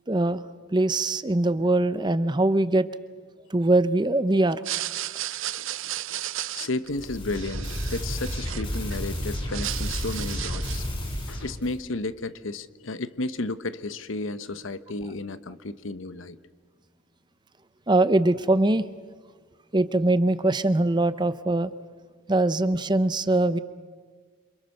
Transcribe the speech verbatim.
uh, place in the world and how we get to where we, we are. Sapiens is brilliant. It's such a sweeping narrative connecting so many dots. It makes you look at his uh, it makes you look at history and society in a completely new light. Uh, it did for me. It made me question a lot of uh, the assumptions uh, we